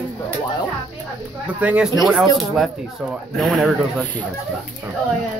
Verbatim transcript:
For a while. The thing is, no one else is lefty, so no one ever goes lefty against me. So. Oh, yeah.